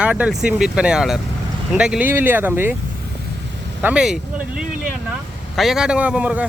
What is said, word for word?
Airtel sim விற்பனையாளர். இன்றைக்கு leave இல்லையா தம்பி? தம்பி உங்களுக்கு லீவ் இல்லையாண்ணா? கையை காட்டுங்க பாப்பா முருகா.